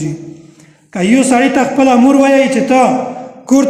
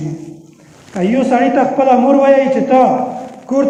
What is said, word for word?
که یو سړی ته خپله مور وایي چې ته کور